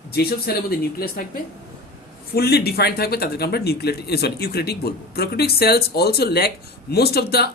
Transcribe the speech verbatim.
যেসব সেলের মধ্যে নিউক্লিয়াস থাকবে ফুললি ডিফাইন্ড থাকবে তাদেরকে আমরা নিউক্লিয়েটিক সরি ইউক্যারিওটিক বলবো। Prokaryotic sales also lack most of the